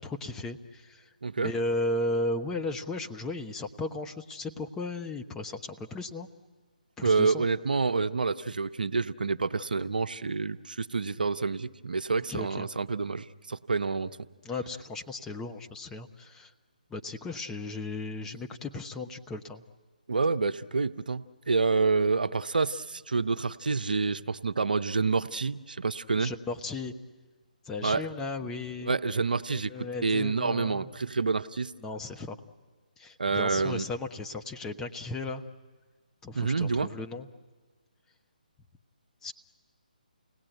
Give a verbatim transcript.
trop kiffé. Okay. Et euh, ouais, là, je vois, je vois, il sort pas grand chose. Tu sais pourquoi? Il pourrait sortir un peu plus, non? Plus euh, honnêtement, honnêtement, là-dessus, j'ai aucune idée. Je le connais pas personnellement. Je suis juste auditeur de sa musique. Mais c'est vrai que c'est okay, un, okay. un peu dommage qu'il sorte pas énormément de sons. Ouais, parce que franchement, c'était lourd, je me souviens. Bah, tu sais quoi, j'ai m'écouté plus souvent du Colt. Hein. Ouais, ouais, bah, tu peux, écoute. Hein. Et euh, à part ça, si tu veux d'autres artistes, j'ai, je pense notamment à du Jeune Morty. Je sais pas si tu connais. Jeune Morty. Ça ouais. Là, oui. Ouais, Jeune Morty, j'écoute ouais, énormément. Très très bon artiste. Non, c'est fort. Euh... Il y a un son récemment qui est sorti que j'avais bien kiffé là. Attends, faut mm-hmm, que je te retrouve le nom.